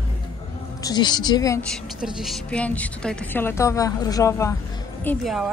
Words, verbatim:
trzydzieści dziewięć, czterdzieści pięć, tutaj te fioletowe, różowe i białe.